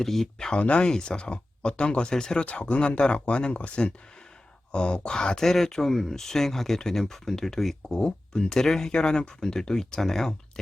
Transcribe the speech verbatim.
이 변화에 있어서 어떤 것을 새로 적응한다라고 하는 것은 어, 과제를 좀 수행하게 되는 부분들도 있고 문제를 해결하는 부분들도 있잖아요.